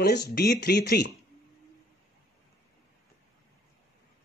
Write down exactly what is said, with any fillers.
one is D thirty-three.